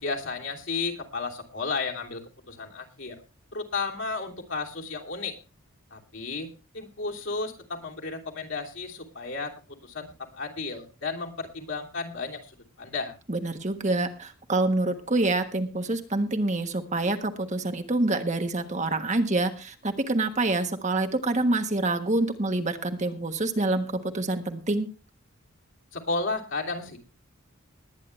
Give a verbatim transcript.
Biasanya sih kepala sekolah yang ambil keputusan akhir, terutama untuk kasus yang unik. Tapi tim khusus tetap memberi rekomendasi supaya keputusan tetap adil dan mempertimbangkan banyak sudut pandang. Benar juga. Kalau menurutku ya, tim khusus penting nih supaya keputusan itu nggak dari satu orang aja. Tapi kenapa ya sekolah itu kadang masih ragu untuk melibatkan tim khusus dalam keputusan penting? Sekolah kadang sih